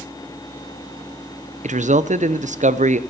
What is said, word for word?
It resulted in the discovery